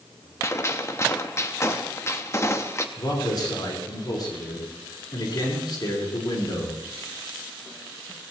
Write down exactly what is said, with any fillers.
Roger sighed convulsively, and again stared at the window.